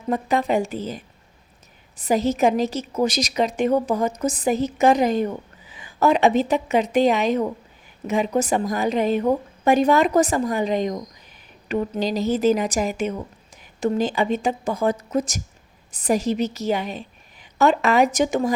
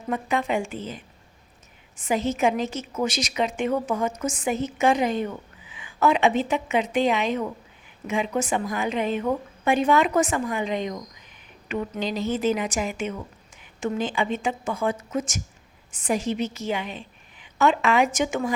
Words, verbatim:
नकारात्मकता फैलती है। सही करने की कोशिश करते हो, बहुत कुछ सही कर रहे हो और अभी तक करते आए हो, घर को संभाल रहे हो, परिवार को संभाल रहे हो, टूटने नहीं देना चाहते हो। तुमने अभी तक बहुत कुछ सही भी किया है और आज जो तुम्हारा